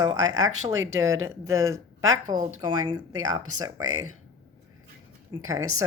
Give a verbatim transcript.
So I actually did the back fold going the opposite way. Okay, so